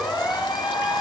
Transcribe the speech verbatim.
(no speech)